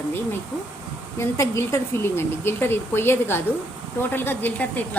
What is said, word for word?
మీకు ఎంత గిల్టర్ ఫీలింగ్ అండి, గిల్టర్ ఇది పోయేది కాదు, టోటల్గా గిల్టర్తో ఇట్లా